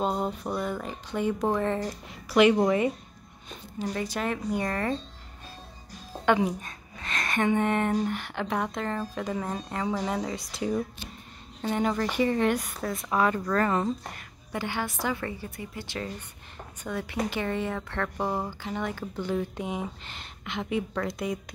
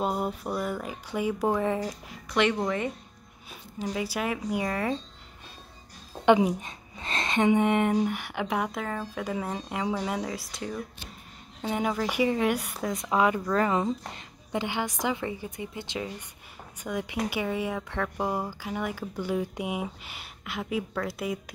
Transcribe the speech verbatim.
wall full of like Playboy, Playboy, and a big giant mirror of me. And then a bathroom for the men and women, there's two. And then over here is this odd room, but it has stuff where you could take pictures. So the pink area, purple, kind of like a blue theme, a happy birthday theme.